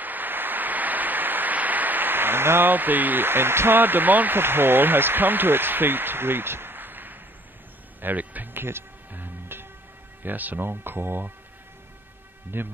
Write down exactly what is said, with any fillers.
And now the entire De Montfort Hall has come to its feet to greet Eric Pinkett and, yes, an encore. Nim